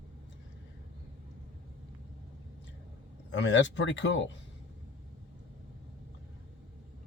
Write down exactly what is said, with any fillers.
I mean, that's pretty cool.